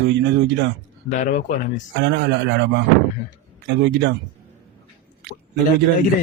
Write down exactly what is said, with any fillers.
Na zo gidan. Laraba ko Alhamis? A ranar Laraba. Na zo gidan. Na zo gidan.